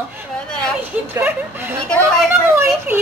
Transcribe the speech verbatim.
Bukan. Ikan paper.